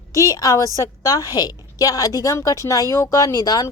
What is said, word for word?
की आवश्यकता है। क्या अधिगम कठिनाइयों का निदान